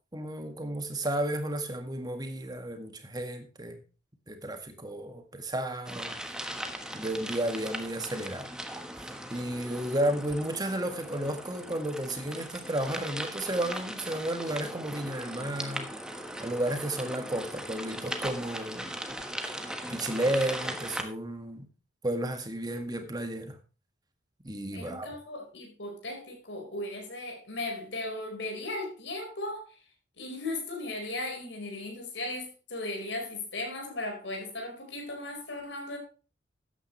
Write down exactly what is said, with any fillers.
Como, como se sabe, es una ciudad muy movida, de mucha gente, de tráfico pesado, de un día a día muy acelerado. Y gran- pues, muchos de los que conozco cuando consiguen estos trabajos remotos se van, se van a lugares como Viña del Mar, a lugares que son la costa, pueblitos como Pichilemu, que son pueblos así bien, bien playeros. Y En un wow. campo hipotético, hubiese, me devolvería el tiempo y no estudiaría ingeniería industrial y estudiaría sistemas para poder estar un poquito más trabajando